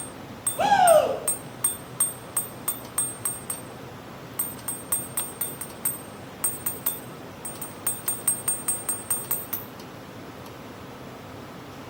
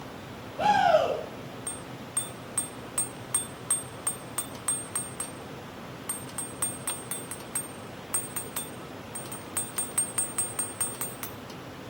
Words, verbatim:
(no speech)